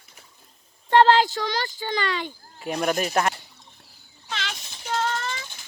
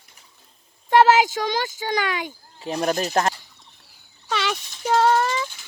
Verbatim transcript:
তা ভাই সমস্যা নাই। ক্যামেরা দেখি তা পাঁচশো